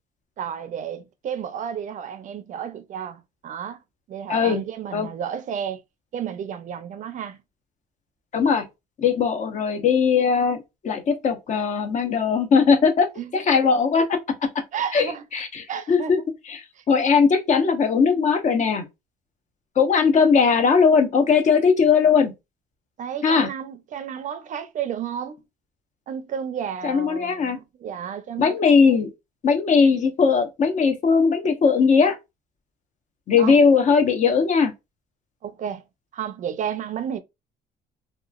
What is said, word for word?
Rồi để cái bữa đi ra Hội An em chở chị cho. Đó, đi ra Hội An Ừ, cái mình ừ, à, gửi xe, cái mình đi vòng vòng trong đó ha. đúng rồi. Đi bộ rồi đi ờ, lại tiếp tục ờ, mang đồ. Chắc hai bộ quá. Hội An chắc chắn là phải uống nước mót rồi nè. Cũng ăn cơm gà đó luôn. Ok, chơi tới trưa luôn Đấy, cho em ha. ăn cho em ăn món khác đi được không? Ăn cơm gà. Sao nó món khác hả? Dạ, cho em Bánh mì, bánh mì gì Phượng, bánh mì Phương, bánh mì Phượng gì á. Ờ, Review hơi bị dữ nha. ok. Không, vậy cho em ăn bánh mì